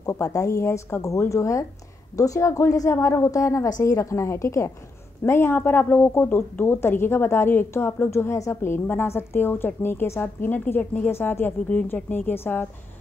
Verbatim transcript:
को पता ही है इसका घोल जो है डोसे का घोल जैसे हमारा होता है ना वैसे ही रखना है, ठीक है। मैं यहाँ पर आप लोगों को दो दो तरीके का बता रही हूँ। एक तो आप लोग जो है ऐसा प्लेन बना सकते हो चटनी के साथ, पीनट की चटनी के साथ या फिर ग्रीन चटनी के साथ,